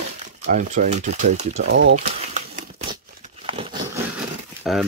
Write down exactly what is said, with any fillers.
I'm trying to take it off, and